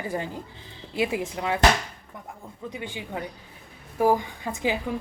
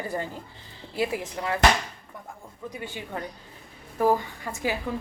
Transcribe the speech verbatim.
যায়নি, ইয়েতে গেছিলাম আর এখন প্রতিবেশীর ঘরে। তো আজকে এখন